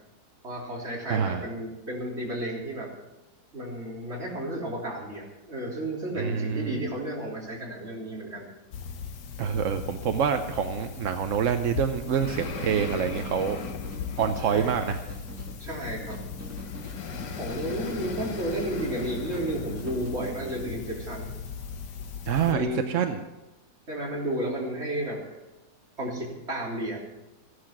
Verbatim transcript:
เพราะว่าเขาใช้ไฟใช่ล์เป็นเป็นดนตรีบรรเลงที่แบบมันมันให้ความรู้สึกอวกาศดีอ่ะเออซึ่งซึ่งเป็นสิ่งที่ดีที่เขาเลือกออกมาใช้กับหนังเรื่องนี้เหมือนกันเออเออผมผมว่าของหนังของโนแลนนี่เรื่องเรื่องเสียงเพลงอะไรเงี้ยเขาออนพอยต์มากนะใช่ครับของมีถ้าเจอได้จริงๆมีเรื่องนึงผมดูบ่อยมากเลยคือ Inception อ่า Inception ใช่ไหมมันดูแล้วมันให้แบบความคิดตามเรียน